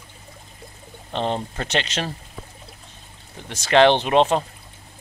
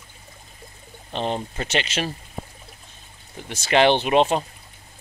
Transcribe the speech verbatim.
um, protection that the scales would offer.